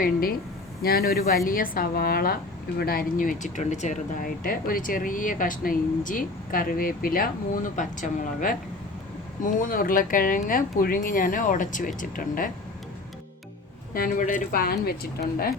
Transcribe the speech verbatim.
വേണ്ടി ഞാനൊരു വലിയ സവാള ഇവിടെ അരിഞ്ഞു വെച്ചിട്ടുണ്ട് ചെറുതായിട്ട്. ഒരു ചെറിയ കഷ്ണം ഇഞ്ചി, കറിവേപ്പില, മൂന്ന് പച്ചമുളക്, മൂന്ന് ഉരുളക്കിഴങ്ങ് പുഴുങ്ങി ഞാൻ ഉടച്ച് വെച്ചിട്ടുണ്ട്. ഞാനിവിടെ ഒരു പാൻ വെച്ചിട്ടുണ്ട്.